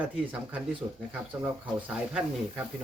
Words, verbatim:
ที่สำคัญที่สุดนะครับสำหรับเข่าสายพันธุ์นี่ครับพี่